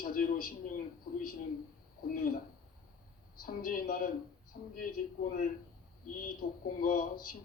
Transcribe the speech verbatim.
자재로 신명을 부르시는 권능이다. 상제인 나는 삼계제권을 이 독공과